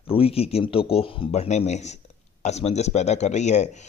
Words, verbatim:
रुई की कीमतों को बढ़ने में असमंजस पैदा कर रही है।